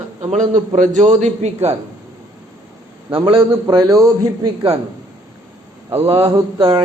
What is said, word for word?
നമ്മളൊന്ന് പ്രചോദിപ്പിക്കാൻ, നമ്മളെ ഒന്ന് പ്രലോഭിപ്പിക്കാൻ അല്ലാഹു തആല